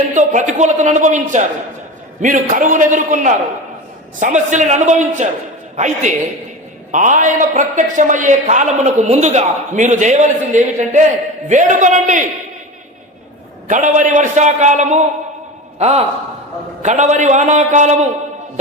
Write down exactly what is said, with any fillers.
ఎంతో ప్రతికూలతను అనుభవించారు, మీరు కరువును ఎదుర్కొన్నారు, సమస్యలను అనుభవించారు. అయితే ఆయన ప్రత్యక్షమయ్యే కాలమునకు ముందుగా మీరు చేయవలసింది ఏమిటంటే వేడుకొనండి. కడవరి వర్షాకాలము, కడవరి వానాకాలము,